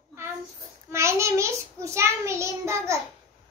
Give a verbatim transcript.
Um, my name is Kusha Milindagar.